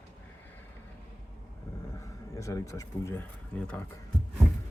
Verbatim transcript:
jeżeli coś pójdzie nie tak,